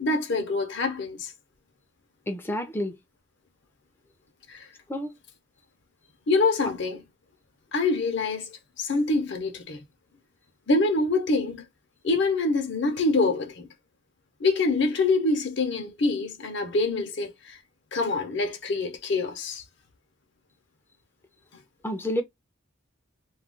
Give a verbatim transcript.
That's where growth happens. Exactly. So, You know something? I realized something funny today. Women overthink even when there's nothing to overthink. We can literally be sitting in peace and our brain will say, "Come on, let's create chaos." absolutely.